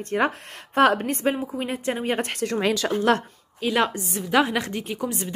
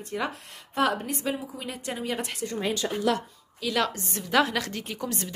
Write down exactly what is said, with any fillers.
كثيره. فبالنسبه للمكونات الثانويه غتحتاجوا معايا ان شاء الله الى الزبده. هنا خديت لكم زبده